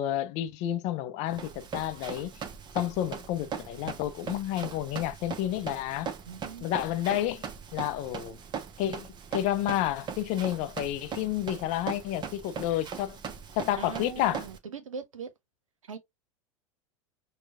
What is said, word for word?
đi gym xong nấu ăn thì thật ra đấy, xong xuôi một công việc đấy là tôi cũng hay ngồi nghe nhạc xem phim đấy bà. Dạo gần đây ấy, là ở cái cái drama phim truyền hình có cái phim gì khá là hay nhỉ, khi cuộc đời cho cho ta quả À, quýt à. tôi biết, tôi biết, tôi biết. Hay